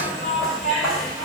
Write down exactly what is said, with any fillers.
(no speech)